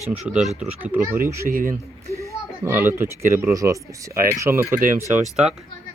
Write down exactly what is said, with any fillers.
Бачимо, що навіть трошки прогорівший він, ну, але то тільки ребро жорсткості. А якщо ми подивимося ось так,